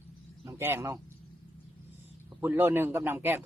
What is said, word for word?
น้ำแกงเนาะข้าวปุ้นโลนึงกับน้ำแกง